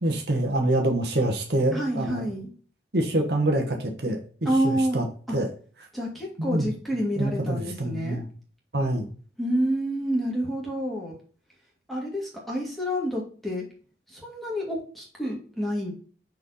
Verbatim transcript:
して、あの宿もシェアして、はいあの、はい。いっしゅうかんぐらいかけて一周したっああ、あ、て、じゃあ結構じっうん、くり見そういうられたんで形でしたすね。ね。はい。うーん、なるほど。あれですか、アイスランドってそんなに大きくない